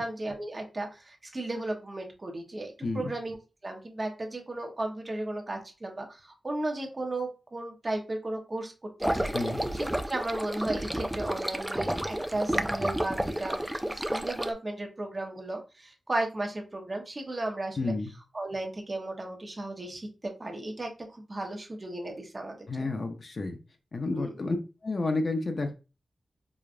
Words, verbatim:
যে আমি একটা স্কিল ডেভেলপমেন্ট করি যে একটু হুম, প্রোগ্রামিং শিখলাম কিংবা একটা যেকোনো কম্পিউটারের কোনো কাজ শিখলাম বা অন্য যেকোনো কোন টাইপের কোনো কোর্স করতে চাই। হুম, সেক্ষেত্রে আমার মনে হয় এক্ষেত্রে অনলাইনে একটা স্কিলের বা যেটা স্কিল ডেভেলপমেন্ট এর প্রোগ্রামগুলো কয়েক মাসের প্রোগ্রাম সেগুলো আমরা আসলে হুম। অনলাইন থেকে মোটামুটি সহজেই শিখতে পারি। এটা একটা খুব ভালো সুযোগ এনে দিছে আমাদের হ্যাঁ, জন্য। অবশ্যই। এখন হুম, হুম। বর্তমানে অনেকাংশে দেখা